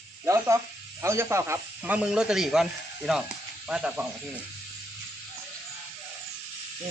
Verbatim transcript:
เดี๋ยวต่อเอาจะเฝ้าครับมามึงลอตเตอรี่ก่อนพี่น้องมาตัดฝั่งที่นี่